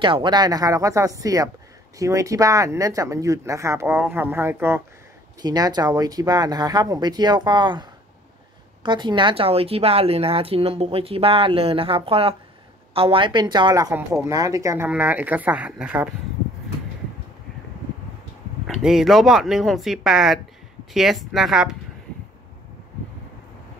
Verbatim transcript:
เก่าก็ได้นะคะเราก็จะเสียบทิ้งไว้ที่บ้านเนื่องจากมันหยุดนะคะเพราะทำให้ก็ทิ้งหน้าจอไว้ที่บ้านนะคะถ้าผมไปเที่ยวก็ก็ทิ้งหน้าจอไว้ที่บ้านเลยนะคะทิ้งโน้ตบุ๊กไว้ที่บ้านเลยนะครับก็เอาไว้เป็นจอหลักของผมนะในการทำงานเอกสารนะครับนี่โรบอทหนึ่งหกสี่แปด ที เอส นะครับ